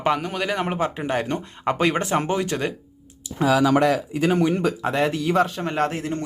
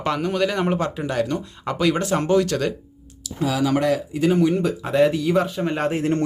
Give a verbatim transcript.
അപ്പോൾ അന്ന് മുതലേ നമ്മൾ പറഞ്ഞിട്ടുണ്ടായിരുന്നു. അപ്പോൾ ഇവിടെ സംഭവിച്ചത് നമ്മുടെ ഇതിനു മുൻപ്, അതായത് ഈ വർഷമല്ലാതെ ഇതിന്